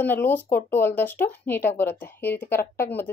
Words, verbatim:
ಅದನ್ನು ಲೂಸ್ ಕೊಟ್ಟು ಹೊಲಿದಷ್ಟು ನೀಟಾಗಿ ಬರುತ್ತೆ. ಈ ರೀತಿ ಕರೆಕ್ಟಾಗಿ ಮಧ್ಯ